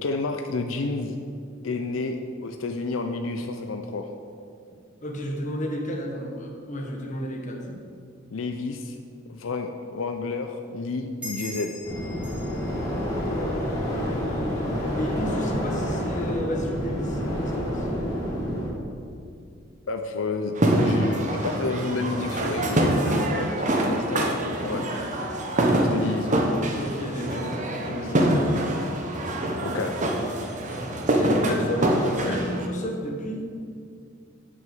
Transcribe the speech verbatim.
Quelle marque de jeans est née aux États-Unis en mille huit cent cinquante-trois? Ok, je vais te demander les quatre. Euh, ouais, je vais te demander les quatre. Levi's, Wrang- Wrangler, Lee ou J Z? Les vis, je sais pas si c'est. Vas-y, je mets vis. Qu'est-ce que c'est? Bah, pour, euh, après, j'ai pas encore de nouvelles vidéos. Ouais. Ok. Chaussettes depuis.